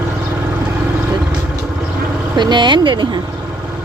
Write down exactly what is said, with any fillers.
เพิ่นแน่นเดี๋ยวนี้ฮะ